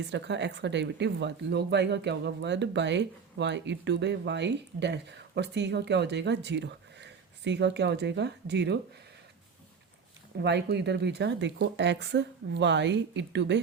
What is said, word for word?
इस रखा एक्स का डेरिवेटिव वन, log वाई का क्या होगा वन बाई वाई इंटू में वाई डैश, और सी का क्या हो जाएगा जीरो, सी का क्या हो जाएगा जीरो। वाई को इधर भेजा, देखो एक्स वाई इंटू में